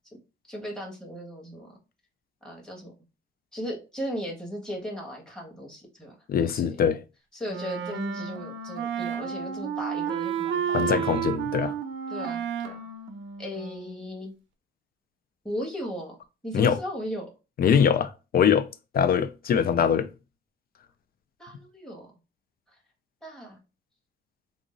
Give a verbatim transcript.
就就被当成那种什么呃叫什么，就是就是你也只是接电脑来看的东西，对吧？也是对。所以我觉得电视机就有这种必要，而且又这么大一个，又蛮占空间的，对啊。对啊，对啊。诶，我有，你怎么知道我有？你一定有啊，我有，大家都有，基本上大家都有。大家都有，那